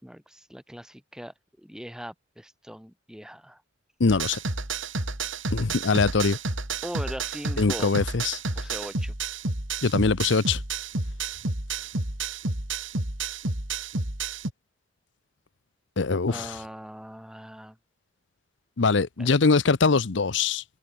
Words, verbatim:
Marx, la clásica Lieja, Pestón, Lieja. No lo sé. Aleatorio. Oh, era cinco. Cinco veces. Puse ocho. Yo también le puse ocho. Eh, uf. Uh, vale, bueno. Yo tengo descartados dos.